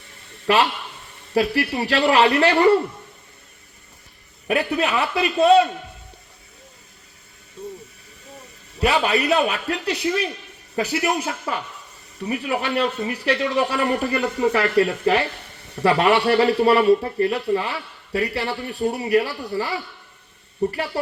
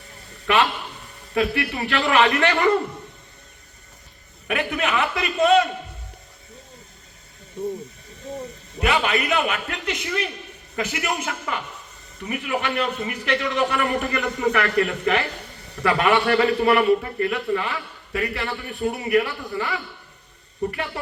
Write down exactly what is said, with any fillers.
का? तर ती तुमच्याबरोबर आली नाही म्हणून? अरे तुम्ही आहात तरी कोण? त्या बाईला वाटेल ती शिवी कशी देऊ शकता? तुम्हीच लोकांनी, तुम्हीच काय तेवढं लोकांना मोठं केलंच ना? काय केलं काय? आता बाळासाहेबांनी तुम्हाला मोठं केलंच ना, तरी त्यांना तुम्ही सोडून गेलातच ना. कुठल्या